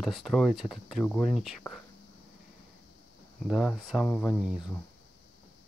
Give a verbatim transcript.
достроить этот треугольничек до самого низу.